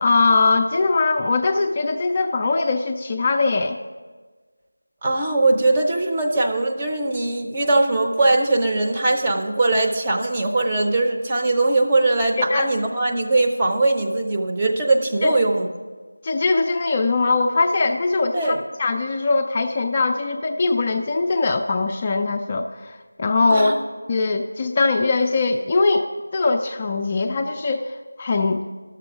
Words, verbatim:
啊，真的吗？我倒是觉得健身房为的是其他的耶。啊，我觉得就是呢，假如就是你遇到什么不安全的人，他想过来抢你，或者就是抢你东西，或者来打觉得你的话，你可以防卫你自己。我觉得这个挺有这用的。这这个真的有用吗？我发现，但是我听他们对讲，就是说跆拳道就是并并不能真正的防身，他说，然后啊，是就是当你遇到一些，因为这种抢劫，它就是很